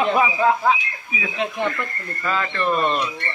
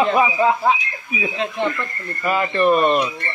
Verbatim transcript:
Dapat beli. Aduh.